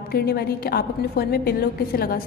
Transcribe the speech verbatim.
करने वाली कि आप अपने फ़ोन में पिन लॉक कैसे लगा